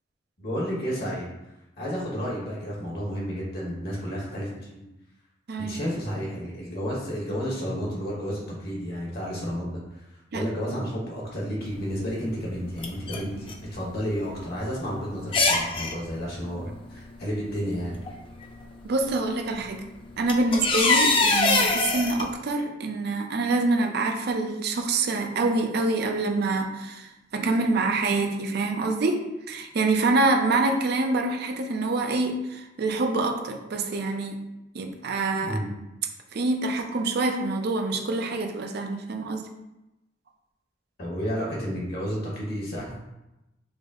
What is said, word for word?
بقول لك ايه صحيح، عايز اخد رايك بقى كده في موضوع مهم جدا الناس كلها اختلفت فيه. انت تمام. شايفه صحيح ال- الجواز الجواز الصالونات اللي هو الجواز التقليدي يعني بتاع الصالونات ده، ولا حلو. الجواز عن حب اكتر ليكي بالنسبه لك انت كبنت؟ يعني انت كبنت بتفضلي ايه اكتر؟ عايز اسمع وجهه نظرك الصراحه في موضوع زي ده عشان هو قلب الدنيا يعني. بص هقول لك على حاجه. انا بالنسبه لي يعني بحس ان اكتر ان انا لازم أنا ابقى عارفه الشخص قوي قوي قبل ما اكمل معاه حياتي، فاهم قصدي؟ يعني فانا معنى الكلام بروح لحته ان هو ايه، الحب اكتر، بس يعني يبقى امم في تحكم شويه في الموضوع، مش كل حاجه تبقى سهله، فاهم قصدي؟ طب وايه علاقه ان الجواز التقليدي سهل؟